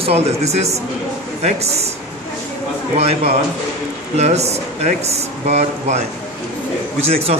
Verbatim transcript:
Solve this. This is x y bar plus x bar y, which is x